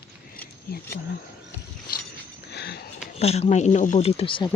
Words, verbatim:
Yan, parang, parang may inuubo dito sa